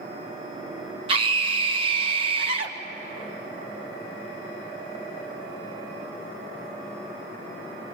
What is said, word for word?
(no speech)